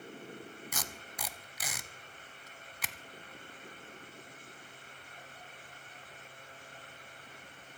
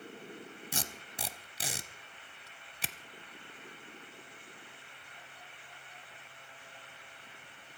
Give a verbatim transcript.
(no speech)